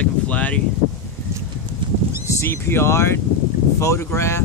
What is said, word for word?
Flatty, C P R, photograph.